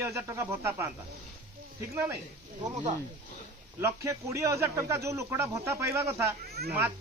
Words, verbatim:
हजार टका भत्ता पाता ठीक ना नहीं लक्षे कोड़े हजार टका जो लोकटा भत्ता पाइबा कथा